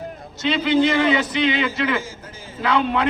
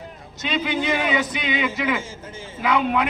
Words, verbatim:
chief engineer S C H D ನಾವು ಮನೆ